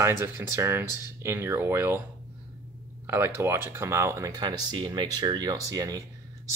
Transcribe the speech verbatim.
signs of concerns in your oil, I like to watch it come out and then kind of see and make sure you don't see any